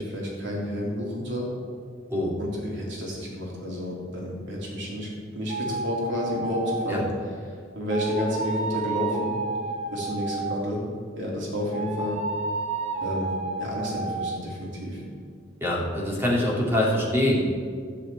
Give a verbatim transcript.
vielleicht keinen Helm buchen sollen. Oh. Und hätte ich das nicht gemacht, also, dann hätte ich mich nicht nicht getraut, quasi überhaupt zu fahren. Ja. Dann wäre ich den ganzen Weg runtergelaufen bis zum nächsten Paddel. Ja, das war auf jeden Fall, ähm, ja, angsteinflößend, definitiv. Ja, das kann ich auch total verstehen.